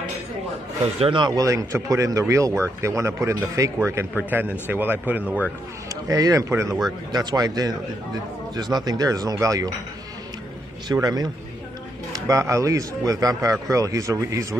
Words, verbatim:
Because they're not willing to put in the real work. They want to put in the fake work and pretend and say, well, I put in the work. Hey, you didn't put in the work. That's why it didn't, it, it, there's nothing there. There's no value. See what I mean? But at least with Vampire Krill, he's a he's